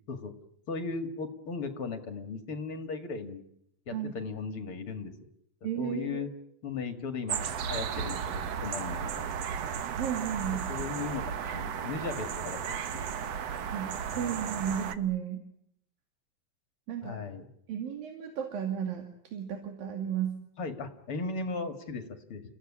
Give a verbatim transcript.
そうそう。そういうお音楽をなんかね、にせんねんだいぐらいにやってはい。た日本人がいるんですよ。だからそうええいうのの影響で今流行ってるみたいなことなんですけど、そうなんですそういうのがね、ヌジャベとかだったりします。ね。そうなんですね。なんか、はい。エミネムとかなら聞いたことあります。はい。あ、エミネムは好きでした、好きでした。